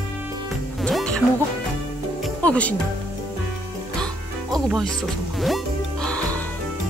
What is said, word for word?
저 다 먹어? 아이고 신나. 아이고 맛있어서 막.